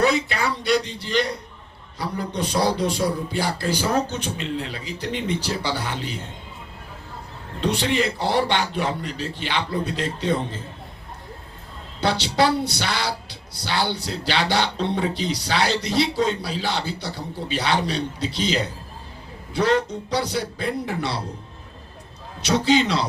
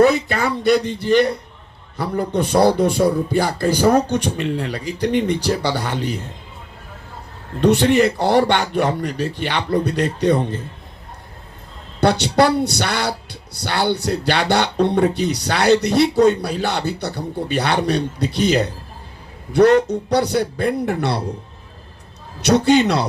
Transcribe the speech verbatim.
कोई काम दे दीजिए, हम लोग को सौ दो सौ रुपया कैसे हो कुछ मिलने लगे, इतनी नीचे बदहाली है। दूसरी एक और बात जो हमने देखी, आप लोग भी देखते होंगे, पचपन साठ साल से ज्यादा उम्र की शायद ही कोई महिला अभी तक हमको बिहार में दिखी है जो ऊपर से बेंड ना हो, झुकी ना हो।